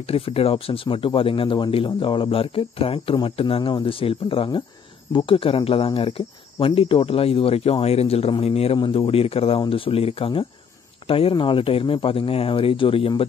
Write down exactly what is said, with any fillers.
Factory fitted options மட்டும் பார்த்தீங்கன்னா இந்த வண்டியில் வந்து அவைலபிளாக இருக்குது. டிராக்டர் மட்டும்தாங்க வந்து சேல் பண்ணுறாங்க. புக்கு கரண்ட்டில் தாங்க இருக்குது. வண்டி டோட்டலாக இது வரைக்கும் ஆயிரம் சில்லரை மணி நேரம் வந்து ஓடி இருக்கிறதா வந்து சொல்லியிருக்காங்க. டயர் நாலு டயருமே பார்த்தீங்கன்னா ஆவரேஜ் ஒரு எண்பத்தி